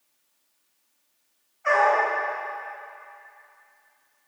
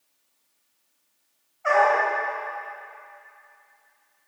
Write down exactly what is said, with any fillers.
(no speech)